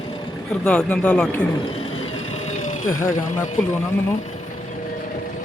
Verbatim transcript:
ਫਿਰ ਦੱਸ ਦਿੰਦਾ ਇਲਾਕੇ ਨੂੰ ਤੇ ਹੈਗਾ ਮੈਂ ਭੁੱਲੋ ਨਾ ਮੈਨੂੰ।